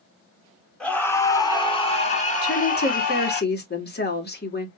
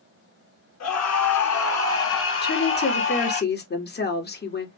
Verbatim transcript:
Turning to the Pharisees themselves, he went